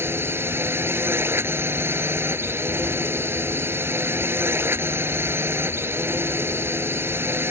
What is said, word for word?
(no speech)